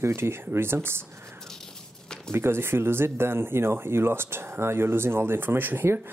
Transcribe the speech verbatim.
security reasons, because if you lose it, then you know you lost uh, you're losing all the information here.